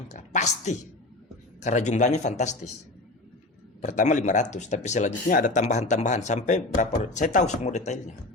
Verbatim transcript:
Pasti. Karena jumlahnya fantastis. Pertama lima ratus, tapi selanjutnya ada tambahan-tambahan sampai berapa, saya tahu semua detailnya.